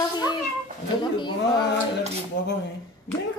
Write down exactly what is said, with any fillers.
I love you. I love you. Bye. I love you. Bye bye.